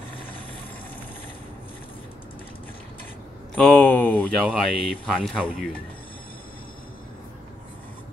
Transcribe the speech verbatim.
哦，又係棒球員。